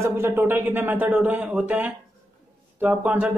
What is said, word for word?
से पूछा टोटल कितने मेथड होते हैं तो आपको आंसर